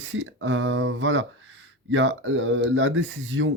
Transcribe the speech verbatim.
Ici, euh, voilà, il y a euh, la décision